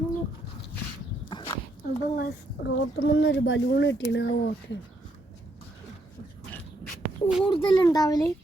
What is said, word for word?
അപ്പം റോട്ടുമെന്നൊരു ബലൂൺ കിട്ടിയാണ്. ആ ഓക്കെ കൂടുതലുണ്ടാവല്